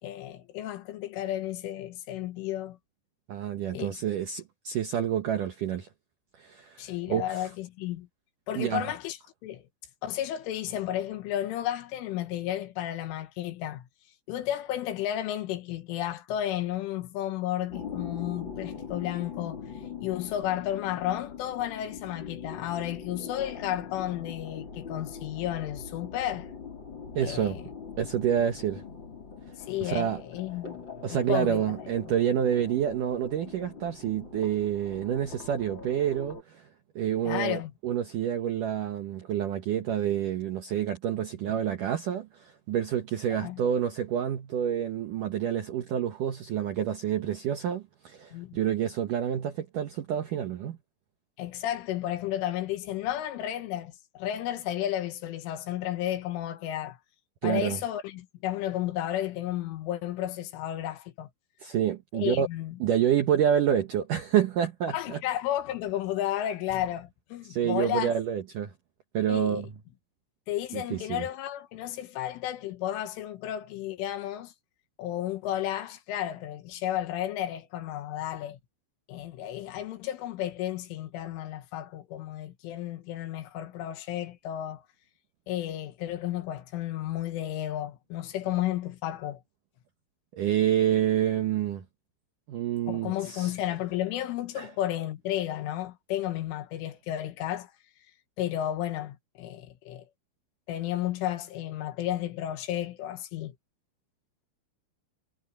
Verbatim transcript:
eh, es bastante cara en ese sentido. Ah, ya, Eh, entonces sí, sí es algo caro al final. sí, la verdad Uf, que sí. Porque por ya. más que ellos te, o sea, ellos te dicen, por ejemplo, no gasten en materiales para la maqueta. Y vos te das cuenta claramente que el que gastó en un foam board, que es como un plástico blanco, y usó cartón marrón, todos van a ver esa maqueta. Ahora, el que usó el cartón de, que consiguió en el súper, Eso, eh, eso te iba a decir. O sí, sea, eh, es, o es sea, pobre la claro, en teoría no debería, no, no tienes que gastar si te- no es necesario, pero eh, uno, Claro, uno si llega con la, con la maqueta de, no sé, cartón reciclado de la casa, versus el que se claro. gastó no sé cuánto en materiales ultra lujosos y la maqueta se ve preciosa, yo creo que eso claramente afecta al resultado final, ¿no? Exacto, y por ejemplo también te dicen, no hagan renders. Renders sería la visualización tres D de cómo va a quedar. Para Claro. eso necesitas una computadora que tenga un buen procesador gráfico. Sí, yo, Eh, ya yo ahí podría haberlo hecho. ay, claro, vos con tu computadora, claro. Sí, yo podría Volás. haberlo hecho, pero Eh, te dicen que no los difícil. hagas, que no hace falta, que podás hacer un croquis, digamos, o un collage, claro, pero el que lleva el render es como, dale. Eh, de ahí hay mucha competencia interna en la facu, como de quién tiene el mejor proyecto. Eh, creo que es una cuestión muy de ego. No sé cómo es en tu facu Em, o mm, cómo s- funciona, porque lo mío es mucho por entrega, ¿no? Tengo mis materias teóricas, pero bueno, eh, eh, tenía muchas eh, materias de proyecto, así.